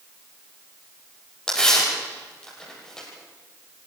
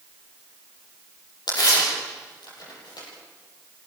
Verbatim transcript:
(no speech)